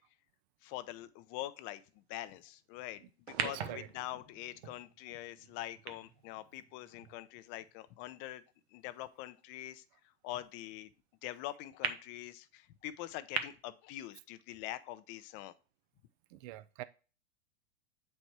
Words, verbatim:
for the work life balance, right? Because That's correct. without it, countries like um, you know, peoples in countries like uh, underdeveloped countries or the developing countries, peoples are getting abused due to the lack of this uh, Yeah, correct.